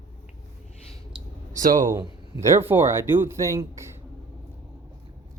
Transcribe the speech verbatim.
So, therefore, I do think